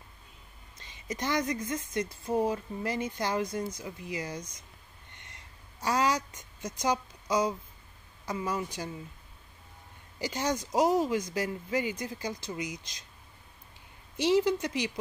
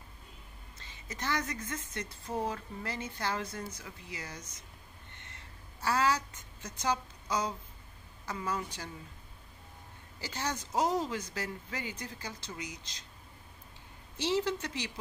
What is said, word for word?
It has existed for many thousands of years at the top of a mountain. It has always been very difficult to reach. Even the people